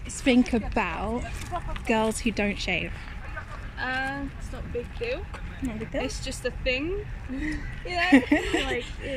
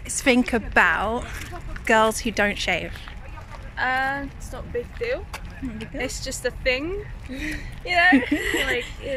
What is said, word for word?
think about girls who don't shave? Uh, it's not a big deal. Not a big deal. It's just a thing, you know. Like,